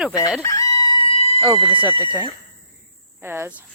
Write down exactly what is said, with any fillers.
bed over the septic tank, as